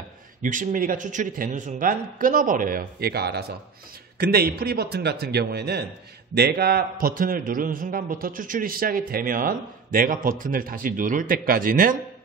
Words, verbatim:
육십 밀리미터가 추출이 되는 순간 끊어버려요. 얘가 알아서. 근데 이 프리 버튼 같은 경우에는 내가 버튼을 누르는 순간부터 추출이 시작이 되면 내가 버튼을 다시 누를 때까지는